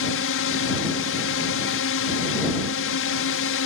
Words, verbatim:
(no speech)